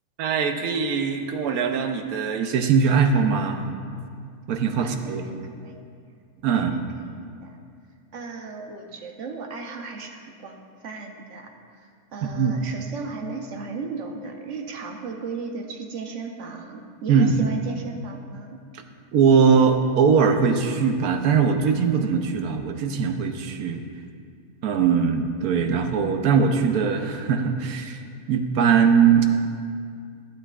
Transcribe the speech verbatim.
嗨，可以跟我聊聊你的一些兴趣爱好吗？我挺好奇的。可以，可以，嗯可以的。呃，我觉得我爱好还是很广泛的。呃，嗯首先我还蛮喜欢运动的，日常会规律的去健身房。你会喜欢嗯，健身房吗？我偶尔会去吧，但是我最近不怎么去了。我之前会去，嗯，对，然后但我去的一般，